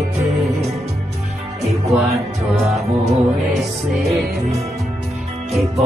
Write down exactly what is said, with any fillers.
E cuánto amor es ese que